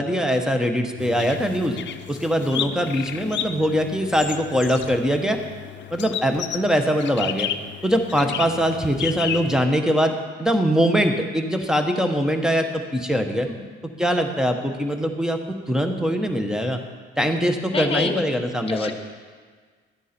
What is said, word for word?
दिया, ऐसा रेडिट्स पे आया था न्यूज़। उसके बाद दोनों का बीच में मतलब हो गया कि शादी को कॉल्ड ऑफ कर दिया गया, मतलब मतलब ऐसा मतलब आ गया। तो जब पाँच पाँच साल छः छः साल लोग जानने के बाद एकदम मोमेंट, एक जब शादी का मोमेंट आया तब पीछे हट गए, तो क्या लगता है आपको कि मतलब कोई आपको तुरंत थोड़ी ना मिल जाएगा, टाइम टेस्ट तो नहीं, करना ही नहीं, पड़ेगा ना सामने जैसे वाले।